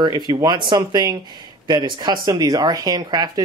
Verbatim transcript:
If you want something that is custom, these are handcrafted.